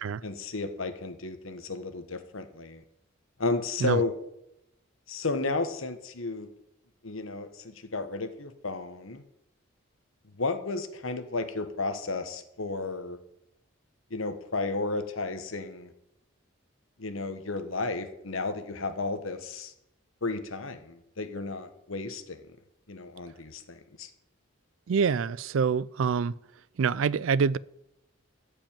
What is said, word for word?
Fair. and see if I can do things a little differently. Um, No. so so now since you you know, since you got rid of your phone, what was kind of like your process for, you know, prioritizing, you know, your life now that you have all this free time that you're not wasting, you know, on these things? Yeah. So, um, you know, I, d- I did